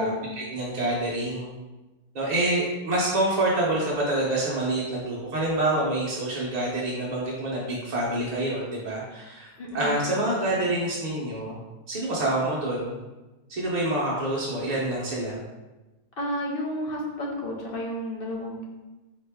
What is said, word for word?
Magbigay ng gathering 'no, eh, mas comfortable ka ba talaga sa maliit na grupo? Kung halimbawa may social gathering, nabanggit mo na big family kayo 'di ba? Ah, Mm. sa mga gatherings ninyo, sino kasama mo dun? Sino ba yung mga ka-close mo, ilan lang sila? Ah, yung husband ko tsaka yung dalawang